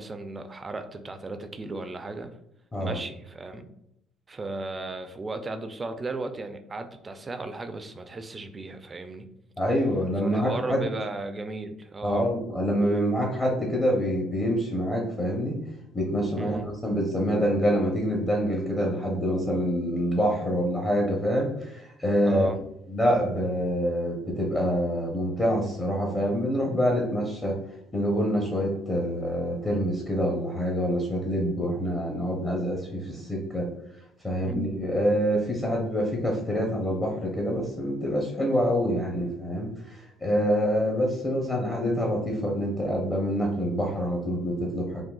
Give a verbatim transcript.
مثلا حرقت بتاع ثلاثة كيلو ولا حاجة اه. ماشي، فاهم. ف... في وقت عدى بسرعة، تلاقي الوقت يعني قعدت بتاع ساعة ولا حاجة بس ما تحسش بيها، فاهمني. ايوه لما معاك فالحوار حد. بيبقى جميل، اه. اه لما بيبقى معاك حد كده بي... بيمشي معاك فاهمني، بيتمشى معاك. احنا مم. مثلا بنسميها دنجله، ما تيجي نتدنجل كده لحد مثلا البحر ولا حاجه فاهم. آه. اه. لا ب... بتبقى ممتعه الصراحه فاهم. بنروح بقى نتمشى، نجيبوا لنا شويه آه ترمس كده ولا حاجه، ولا شويه لب، واحنا نقعد نقزقز فيه في السكه مم. فاهمني. آه في ساعات بيبقى في كافيتريات على البحر كده، بس ما بتبقاش حلوه قوي يعني فاهم. آه بس مثلا قعدتها لطيفة، إن أنت قاعد بقى منك للبحر على طول بتطلب حاجة